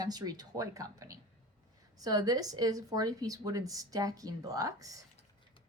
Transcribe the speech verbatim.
Sensory Toy Company. So this is forty piece wooden stacking blocks.